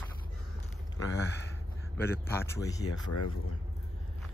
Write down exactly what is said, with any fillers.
Uh, made a pathway here for everyone.